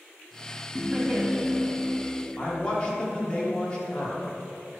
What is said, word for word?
I watched them and they watched her.